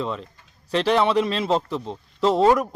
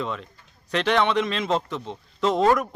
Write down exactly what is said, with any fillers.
পারে, সেটাই আমাদের মেন বক্তব্য। তো ওর